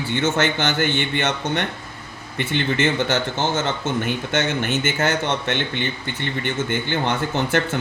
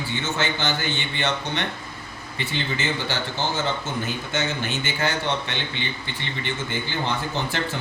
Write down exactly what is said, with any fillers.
Zero five कहाँ से, ये भी आपको मैं पिछली वीडियो में बता चुका हूँ। अगर आपको नहीं पता है, अगर नहीं देखा है तो आप पहले पिछली वीडियो को देख लें, वहाँ से कॉन्सेप्ट